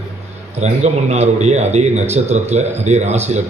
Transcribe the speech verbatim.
ரங்கமன்னாருடைய அதே நட்சத்திரத்தில் அதே ராசியில்